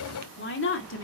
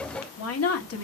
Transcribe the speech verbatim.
Why not?